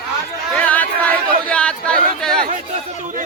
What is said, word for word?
आज काय उद्या आज काय